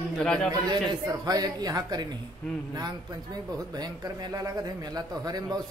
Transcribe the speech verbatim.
राजा ने सरफाई की यहाँ करे नहीं। नाग पंचमी बहुत भयंकर मेला लगा था। मेला तो हरे बहुत